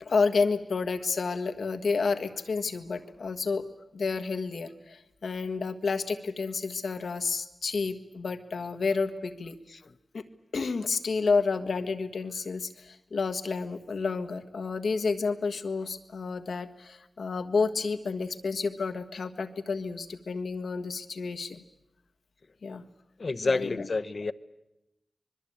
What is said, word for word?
Organic products are l- uh, they are expensive, but also they are healthier. And uh, plastic utensils are uh, s- cheap but uh, wear out quickly. Steel or uh, branded utensils last lang- longer. Uh, these examples shows uh, that uh, both cheap and expensive product have practical use depending on the situation. Yeah. What do Exactly, you? exactly.